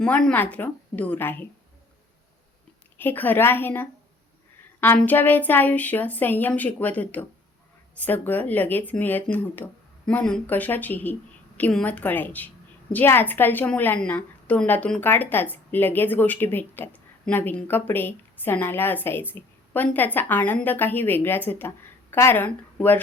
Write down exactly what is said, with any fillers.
मन मात्र दूर आहे. हे खरं आहे ना? आमच्या वेळचं आयुष्य संयम शिकवत होतं. सगळं लगेच मिळत नव्हतं, म्हणून कशाचीही किंमत कळायची. जे आजकालच्या मुलांना तोंडातून काढताच लगेच गोष्टी भेटतात. नवीन कपडे सणाला असायचे, पण त्याचा आनंद काही वेगळाच होता. कारण वर्ष